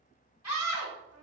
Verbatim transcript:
(no speech)